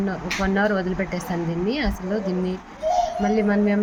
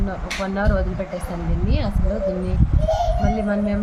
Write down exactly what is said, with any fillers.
ఒక one hour వదిలిపెట్టేస్తాను దీన్ని. అసలు దీన్ని మళ్ళీ మనం